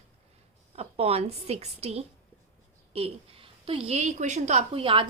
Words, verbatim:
Upon sixty A. तो ये equation तो आपको याद